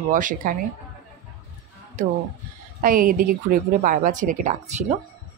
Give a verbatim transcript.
বস এখানে। তো তাই এদিকে ঘুরে ঘুরে বারবার ছেলেকে ডাকছিল।